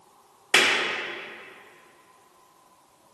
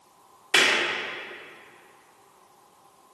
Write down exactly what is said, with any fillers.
(no speech)